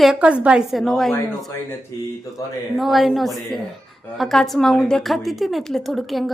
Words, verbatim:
એક જ ભાઈ છે, નવાઈનો કઈ નથી તો કરે નવાઈનો છે. આ કાચમાં હું દેખાતી હતી ને એટલે થોડુંક એંગલ